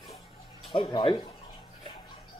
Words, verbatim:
Okay.